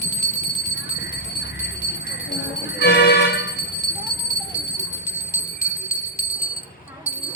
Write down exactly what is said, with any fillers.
(no speech)